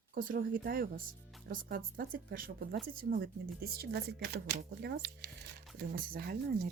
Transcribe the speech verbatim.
Козороги, вітаю вас! Розклад з двадцять першого по двадцять сьоме липня дві тисячі двадцять п'ятого року для вас. Подивимося загальну енергію